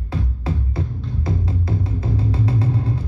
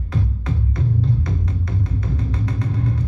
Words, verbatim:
(no speech)